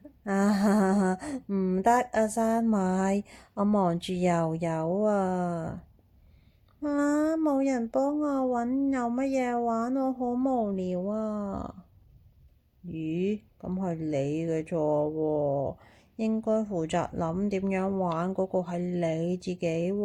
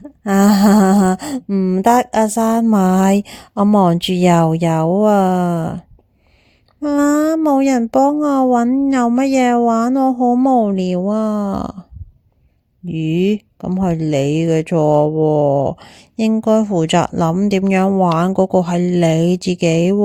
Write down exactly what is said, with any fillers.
啊，唔得啊，山米，我忙住游游啊。啊，冇人幫我搵有乜嘢玩，我好無聊啊。咦，咁係你嘅錯喎，應該負責諗點樣玩嗰個係你自己喎。